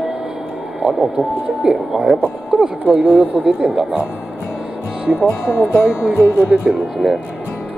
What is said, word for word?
あ、でも特殊券、あ、やっぱここから先はいろいろと出てんだな。芝生もだいぶいろいろ出てるんですね。